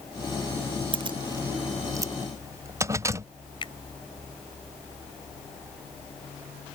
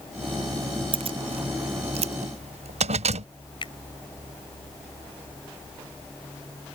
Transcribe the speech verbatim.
(no speech)